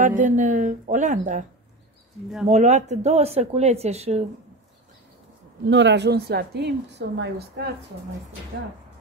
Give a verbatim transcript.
Din uh, Olanda. Da. M-au luat două săculețe și nu au ajuns la timp, s-au mai uscat, s-au mai stricat.